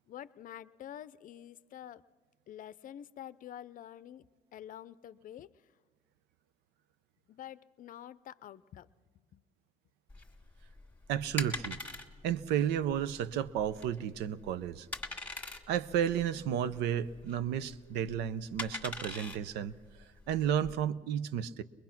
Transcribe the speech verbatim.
What matters is the lessons that you are learning along the way, but not the outcome. Absolutely. And failure was such a powerful teacher in college. I failed in a small way, you know, missed deadlines, messed up presentation, and learned from each mistake.